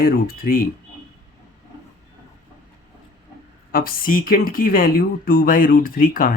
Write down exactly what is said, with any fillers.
Root three. अब सीकेंड की value two by root three कहाँ है?